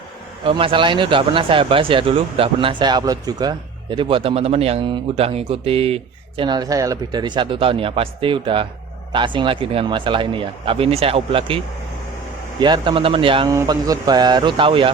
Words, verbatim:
Masalah ini udah pernah saya bahas ya dulu, udah pernah saya upload juga. Jadi buat teman-teman yang udah ngikuti channel saya lebih dari satu tahun ya, pasti udah tak asing lagi dengan masalah ini ya. Tapi ini saya up lagi biar teman-teman yang pengikut baru tahu ya